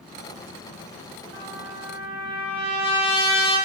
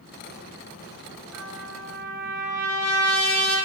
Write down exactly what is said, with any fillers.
(no speech)